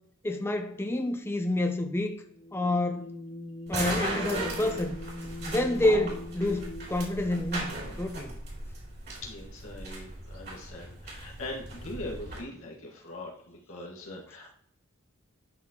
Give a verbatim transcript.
If my team sees me as weak or uh, an indecisive person, then they'll lose confidence in me totally. Yes, I understand. And do you ever feel like a fraud because uh,